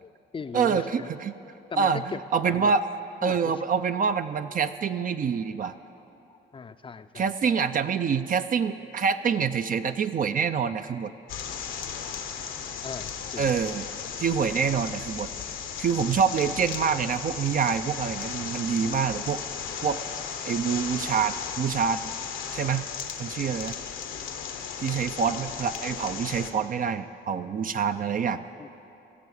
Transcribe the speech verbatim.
อย่างเออ งี้ไง แต่เออ มันก็เก็บเอาเป็นว่า เออ เอา เอาเป็นว่ามัน มัน casting ไม่ดีดีกว่า อา ใช่ ๆ casting อาจจะไม่ดี casting casting อะเฉย ๆ แต่ที่ห่วยแน่นอนน่ะคือบท เออ เออ ที่ห่วยแน่นอนน่ะคือบท คือผมชอบ Legend มากเลยนะ พวกนิยาย พวกอะไรอย่างเงี้ย มัน มันดีมากเลย พวก พวกไอ้ Wu Wuchard Wuchard ใช่ไหม มันชื่ออะไรนะ ที่ใช้ฟอนต์ ไอ้เผ่าที่ใช้ฟอนต์ไม่ได้ เผ่า Wuchard อะไรสักอย่าง